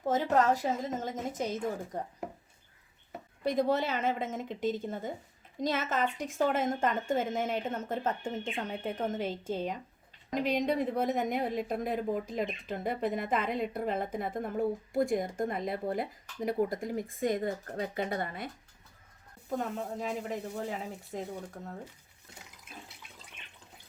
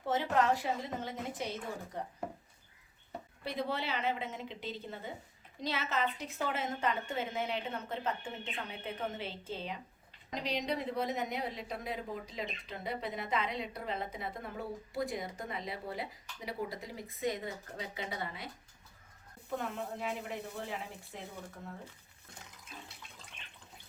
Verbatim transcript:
അപ്പോൾ ഒരു പ്രാവശ്യമെങ്കിലും നിങ്ങളിങ്ങനെ ചെയ്ത് കൊടുക്കുക. അപ്പോൾ ഇതുപോലെയാണ് ഇവിടെ ഇങ്ങനെ കിട്ടിയിരിക്കുന്നത്. ഇനി ആ കാസ്റ്റിക് സോഡ ഒന്ന് തണുത്ത് വരുന്നതിനായിട്ട് നമുക്കൊരു പത്ത് മിനിറ്റ് സമയത്തേക്ക് ഒന്ന് വെയിറ്റ് ചെയ്യാം. ഇനി വീണ്ടും ഇതുപോലെ തന്നെ ഒരു ലിറ്ററിൻ്റെ ഒരു ബോട്ടിൽ എടുത്തിട്ടുണ്ട്. അപ്പോൾ ഇതിനകത്ത് അര ലിറ്റർ വെള്ളത്തിനകത്ത് നമ്മൾ ഉപ്പ് ചേർത്ത് നല്ലപോലെ ഇതിൻ്റെ കൂട്ടത്തിൽ മിക്സ് ചെയ്ത് വെക്ക വെക്കേണ്ടതാണ്. ഉപ്പ് നമ്മൾ ഞാനിവിടെ ഇതുപോലെയാണ് മിക്സ് ചെയ്ത് കൊടുക്കുന്നത്.